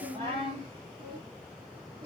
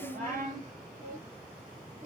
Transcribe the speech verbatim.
(no speech)